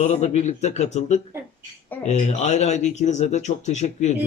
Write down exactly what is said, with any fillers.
Sonra da birlikte katıldık. Ee, ayrı ayrı ikinize de çok teşekkür ediyorum.